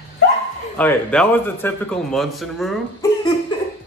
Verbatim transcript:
Okay, that was the typical Munson room.